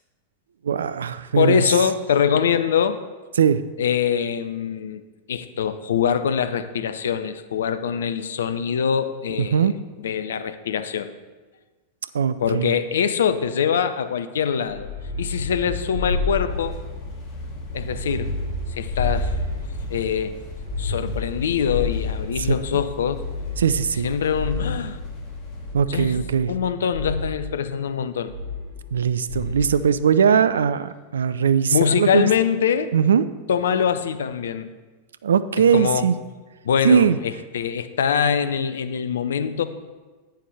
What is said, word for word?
Guau, Por mira, eso te recomiendo sí, eh, esto, jugar con las respiraciones, jugar con el sonido eh, ujú, de la respiración, ok, porque eso te lleva a cualquier lado. Y si se le suma el cuerpo, es decir, si estás eh, sorprendido y abrís los sí, ojos, sí, sí, sí, siempre un... ¡ah! ok, Ya ok, es un montón, ya estás expresando un montón. listo, listo, pues voy a, a- a revisar lo que me... es- Musicalmente, Ujú, tómalo así también. ok, Es sí, como, bueno, sí, este, está en el, en el momento